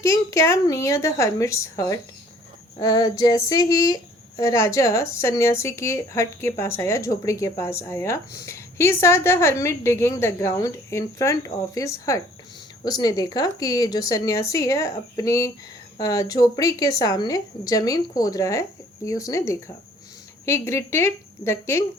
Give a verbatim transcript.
King cam near the hermits हट, जैसे ही राजा सन्यासी की हट के पास आया, झोपड़ी के पास आया, ही saw the hermit digging the ground in front of his hut. उसने देखा कि जो सन्यासी है अपनी झोपड़ी के सामने जमीन खोद रहा है, ये उसने देखा. He greeted the king